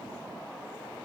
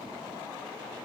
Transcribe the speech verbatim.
(no speech)